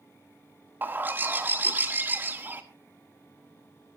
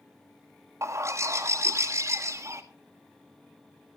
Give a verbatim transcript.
(no speech)